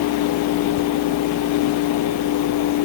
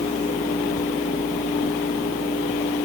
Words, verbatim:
(no speech)